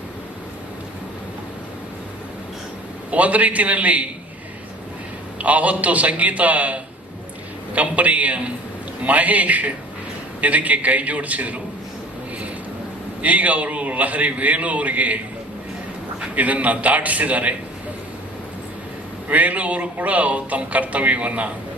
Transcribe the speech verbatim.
ಒಂದು ರೀತಿಯಲ್ಲಿ ಆ ಹೊತ್ತು ಸಂಗೀತ ಕಂಪನಿಯ ಮಹೇಶ್ ಇದಕ್ಕೆ ಕೈ ಜೋಡಿಸಿದರು. ಈಗ ಅವರು ಲಹರಿ ವೇಲು ಅವರಿಗೆ ಇದನ್ನು ದಾಟಿಸಿದ್ದಾರೆ. ವೇಲು ಅವರು ಕೂಡ ತಮ್ಮ ಕರ್ತವ್ಯವನ್ನು